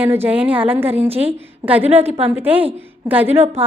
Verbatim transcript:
నేను జయని అలంకరించి గదిలోకి పంపితే గదిలో